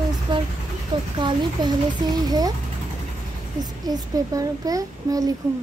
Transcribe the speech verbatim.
इस पर काली पहले से ही है, इस इस पेपर पे मैं लिखूँगा।